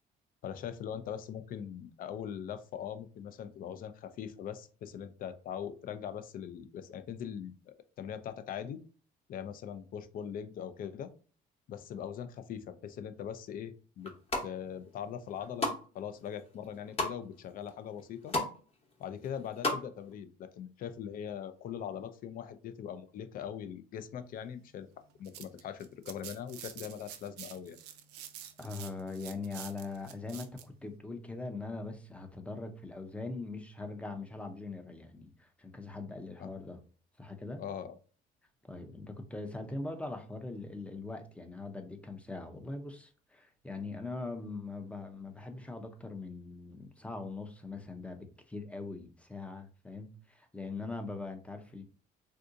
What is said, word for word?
فانا شايف لو انت بس ممكن اول لفه اه ممكن مثلا تبقى اوزان خفيفه بس بحيث ان انت تعو... ترجع بس لل... بس يعني تنزل التمرين بتاعتك عادي، اللي هي مثلا بوش بول ليج او كده، بس باوزان خفيفه بحيث ان انت بس ايه بت... بتعرف العضله خلاص راجع تتمرن يعني كده، وبتشغلها حاجه بسيطه. بعد كده بعدها تبدا تمرين. لكن شايف اللي هي كل العضلات في يوم واحد دي تبقى مهلكه قوي لجسمك، يعني مش هيلحق، ممكن ما تلحقش تريكفري منها، وشايف ده ملهاش لازمه قوي يعني. آه يعني على زي ما انت كنت بتقول كده ان انا بس هتدرج في الاوزان، مش هرجع مش هلعب جنرال يعني، عشان كذا حد قال لي الحوار ده، صح كده؟ اه طيب انت كنت سألتني برضه على حوار ال ال الوقت، يعني اقعد قد ايه كام ساعة؟ والله بص، يعني انا ما, ب ما بحبش اقعد اكتر من ساعة ونص مثلا، ده بالكتير قوي ساعة، فاهم؟ لان انا ببقى انت عارف